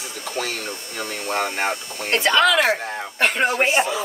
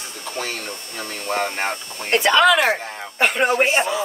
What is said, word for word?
This is the queen of, you know what I mean, wilding out, the queen. It's honor. Oh, no, wait.